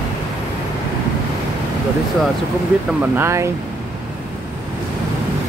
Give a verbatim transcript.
Rồi đi Sukhumvit năm bảy hai.